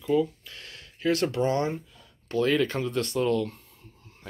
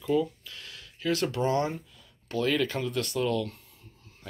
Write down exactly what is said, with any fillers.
Cool. Here's a Braun blade. It comes with this little